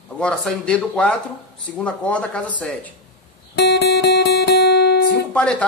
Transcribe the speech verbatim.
Agora sai no dedo quatro, segunda corda, casa sete. Cinco paletadas.